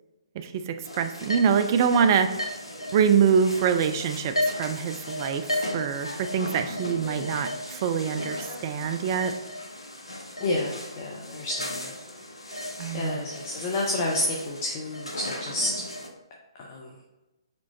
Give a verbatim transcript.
if he's expressing, you know, like you don't want to remove relationships from his life for for things that he might not fully understand yet. Yeah, yeah, I understand that. Yeah, that makes sense. And that's what I was thinking too, to just um,